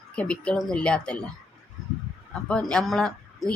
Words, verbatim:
കെമിക്കലൊന്നും ഇല്ലാത്തല്ല. അപ്പോൾ നമ്മളെ